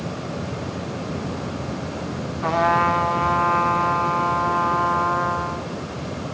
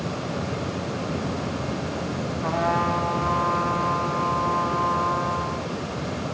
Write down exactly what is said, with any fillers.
(no speech)